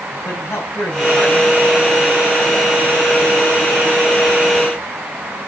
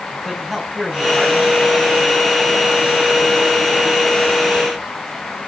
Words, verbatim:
Couldn't help hearing the